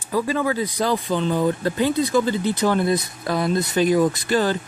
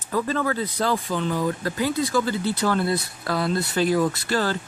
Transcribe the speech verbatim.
Open over to cell phone mode. The painting sculpted detail on this, uh, on this figure looks good.